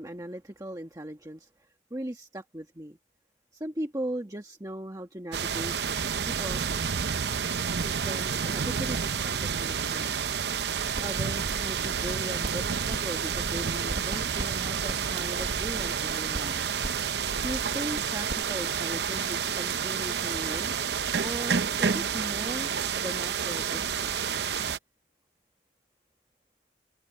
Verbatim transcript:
Analytical intelligence really stuck with me. Some people just know how to navigate people's ambitions and opportunities under management. Others might be brilliant but struggle because they don't really have that kind of brilliance in their life. Do you think practical intelligence is something we can learn, or is it more of a natural gift?